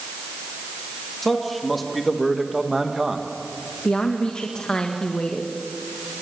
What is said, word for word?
Such must be the verdict of mankind. Beyond reach of time he waited.